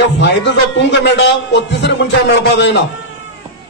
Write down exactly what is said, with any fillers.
फायद्याचो तुमकां मेळटा वो तिसरे मनशाक मेळपा जायना.